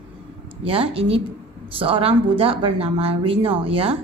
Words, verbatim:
Ya, ini seorang budak bernama Reno, ya.